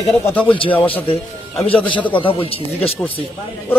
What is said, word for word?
এখানে কথা বলছে আমার সাথে, আমি যাদের সাথে কথা বলছি জিজ্ঞেস করছি ওরা